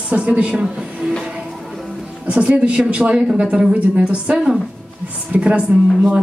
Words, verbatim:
Со следующим, со следующим человеком, который выйдет на эту сцену, с прекрасным молодым